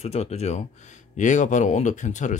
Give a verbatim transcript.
조절가 뜨죠. 얘가 바로 온도 편차를